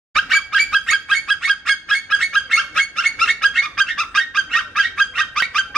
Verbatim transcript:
(no speech)